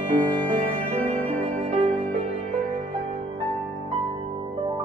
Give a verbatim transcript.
(no speech)